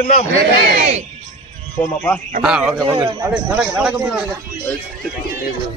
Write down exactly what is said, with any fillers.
போமாப்பா.